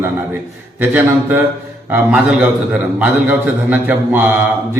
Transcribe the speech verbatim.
जाणार आहे. त्याच्यानंतर माजलगावचं धरण, माजलगावच्या धरणाच्या